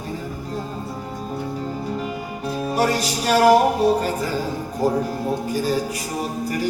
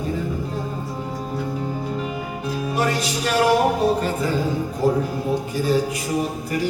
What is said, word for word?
어린 시절 오고 가던 골목길의 추억들이